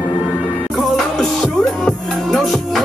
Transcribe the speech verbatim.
Call up a shooter. No, no.